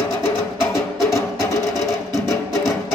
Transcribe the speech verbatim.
(no speech)